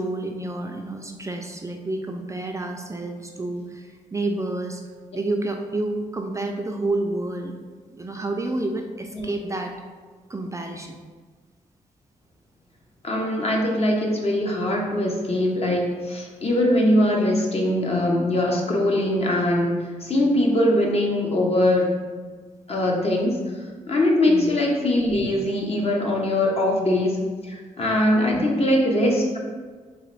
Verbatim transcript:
role in your you know stress. Like we compared ourselves to neighbors, like you ca- you compare to the whole world. You know, how do you even escape that comparison? Um, I think like it's very hard to escape. Like even when you are resting, um, you are scrolling and seeing people winning over uh, things, and it makes you like feel lazy even on your off days. And I think like rest